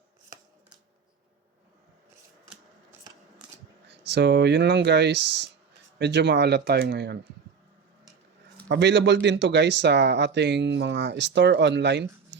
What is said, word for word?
So, yun lang guys. Medyo maalat tayo ngayon. Available din to guys sa ating mga store online.